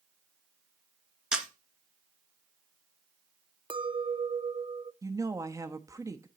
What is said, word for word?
You know I have a pretty